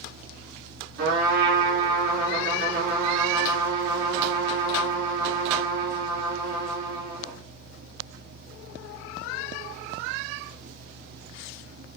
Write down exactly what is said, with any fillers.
(no speech)